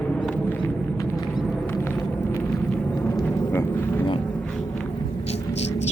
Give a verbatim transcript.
พี่น้อง